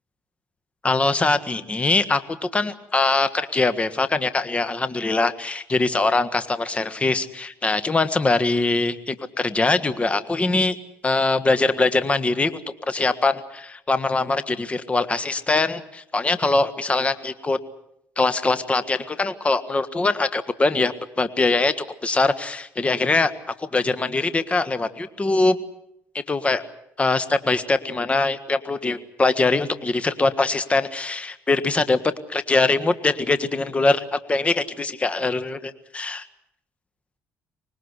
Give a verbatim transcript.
Kalau saat ini aku tuh kan eh, kerja W F H kan ya Kak ya Alhamdulillah jadi seorang customer service. Nah cuman sembari ikut kerja juga aku ini eh, belajar-belajar mandiri untuk persiapan lamar-lamar jadi virtual assistant. Soalnya kalau misalkan ikut kelas-kelas pelatihan itu kan kalau menurutku kan agak beban ya be- biayanya cukup besar. Jadi akhirnya aku belajar mandiri deh Kak lewat YouTube. Itu kayak eh, step by step gimana yang perlu dipelajari untuk menjadi virtual assistant biar bisa dapat kerja remote dan digaji dengan dolar. Aku yang ini kayak gitu sih Kak.